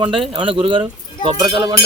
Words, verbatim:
ఏమండి గురుగారు కొబ్బరికాయలు